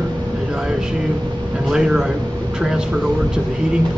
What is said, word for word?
at I S U, and later I transferred over to the heating